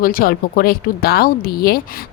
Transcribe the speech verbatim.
বলছে অল্প করে একটু দাও দিয়ে